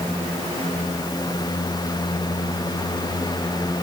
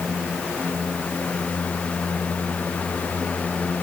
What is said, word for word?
(no speech)